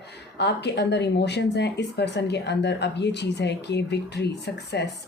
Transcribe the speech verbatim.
आपके अंदर इमोशंस हैं, इस पर्सन के अंदर अब ये चीज़ है कि विक्ट्री, सक्सेस